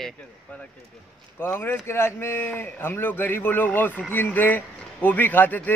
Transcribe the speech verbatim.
कांग्रेस के राज में हम लोग गरीबों लोग बहुत सुखीन थे, वो भी खाते थे।